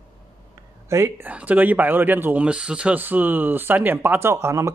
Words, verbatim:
哎，这个一百欧的电阻我们实测是 三点八兆啊，那么